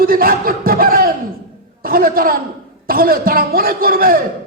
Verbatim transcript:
যদি না করতে পারেন তাহলে তারা তাহলে তারা মনে করবে